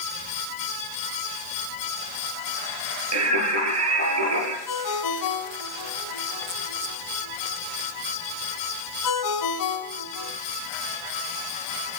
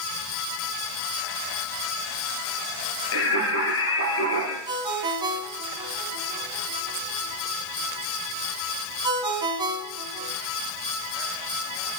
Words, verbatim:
(no speech)